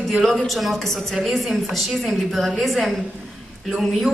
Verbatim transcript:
אידיאולוגיות שונות כסוציאליזם, פשיזם, ליברליזם, לאומיות.